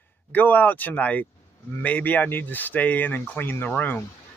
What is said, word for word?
go out tonight. Maybe I need to stay in and clean the room.